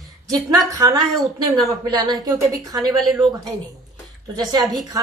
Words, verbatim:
जितना खाना है उतने नमक मिलाना है, क्योंकि अभी खाने वाले लोग हैं नहीं। तो जैसे अभी खा